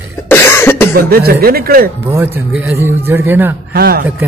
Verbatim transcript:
ਬੰਦੇ ਚੰਗੇ ਨਿਕਲੇ, ਬਹੁਤ ਚੰਗੇ। ਅਸੀਂ ਉੱਜੜ ਗਏ ਨਾ। ਹਾਂ।